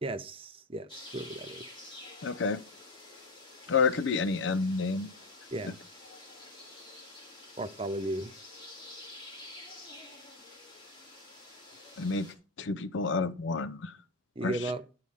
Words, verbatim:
Yes, yes, whoever that is. Okay. Or it could be any M name. Yeah. Bartholomew. I make two people out of one. You give up?